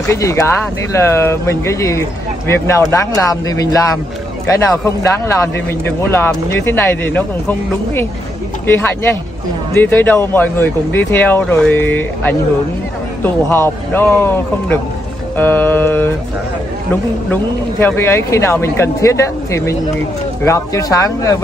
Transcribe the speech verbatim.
cái gì cả, nên là mình cái gì việc nào đáng làm thì mình làm, cái nào không đáng làm thì mình đừng có làm. Như thế này thì nó cũng không đúng cái cái hạnh ấy. Đi tới đâu mọi người cũng đi theo rồi ảnh hưởng tụ họp, nó không được uh, đúng đúng theo cái ấy. Khi nào mình cần thiết á thì mình gặp cho sáng